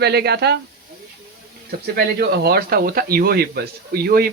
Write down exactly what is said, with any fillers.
पहले क्या था, सबसे पहले जो हॉर्स था वो था ईहो हिप्पस। ईहो